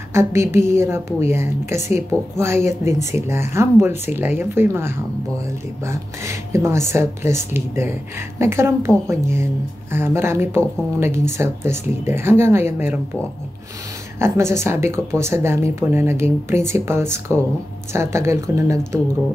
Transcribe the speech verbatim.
At bibihira po yan kasi po quiet din sila. Humble sila. Yan po yung mga humble, diba? Yung mga selfless leader. Nagkaroon po ako niyan. Uh, marami po akong naging selfless leader. Hanggang ngayon mayroon po ako. At masasabi ko po sa dami po na naging principals ko, sa tagal ko na nagturo,